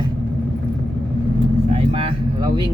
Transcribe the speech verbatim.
สายมาเราวิ่ง